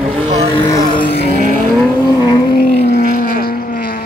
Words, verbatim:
(no speech)